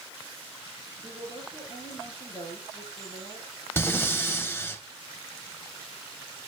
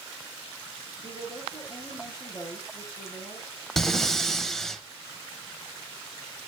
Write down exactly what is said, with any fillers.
We will look at any mentioned those which we will